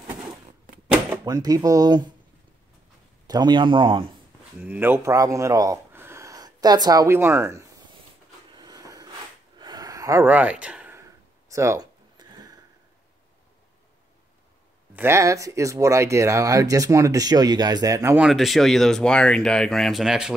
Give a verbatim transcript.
when people tell me I'm wrong. No problem at all. That's how we learn. All right. So, that is what I did. I, I just wanted to show you guys that, and I wanted to show you those wiring diagrams and actually